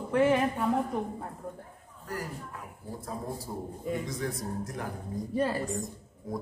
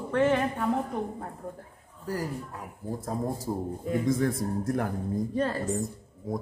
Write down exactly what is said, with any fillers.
pé ẹ ta mọ́tò, my brother. Bẹ́ẹ̀ni, àwọn ta mọ́tò, business in dealer ni mi. Yes.